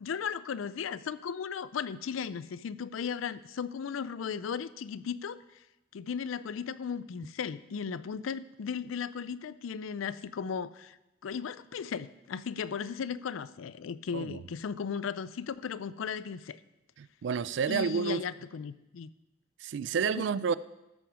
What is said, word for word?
Yo no los conocía, son como unos, bueno, en Chile hay, no sé si en tu país habrán, son como unos roedores chiquititos que tienen la colita como un pincel y en la punta del- del- de la colita tienen así como, co- igual que un pincel, así que por eso se les conoce, eh, que, Oh. que son como un ratoncito pero con cola de pincel. Bueno, sé de Y hay algunos, harto con... y, sí, sé de algunos roedores